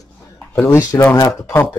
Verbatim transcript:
but at least you don't have to pump it.